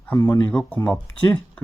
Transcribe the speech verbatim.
할머니가 고맙지?